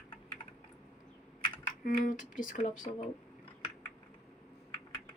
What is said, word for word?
No to pies skolapsował.